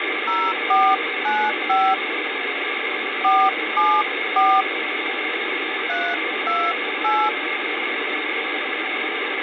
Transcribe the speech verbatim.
(no speech)